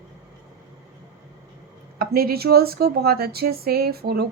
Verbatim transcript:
अपने रिचुअल्स को बहुत अच्छे से फॉलो